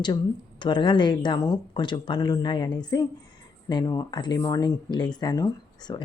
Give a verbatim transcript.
కొంచెం త్వరగా లేద్దాము, కొంచెం పనులు ఉన్నాయి అనేసి నేను అర్లీ మార్నింగ్ లేసాను. సో